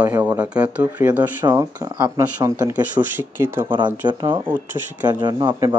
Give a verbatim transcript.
বারাকাতুহু। প্রিয় দর্শক, আপনার সন্তানকে সুশিক্ষিত করার জন্য, উচ্চশিক্ষার জন্য আপনি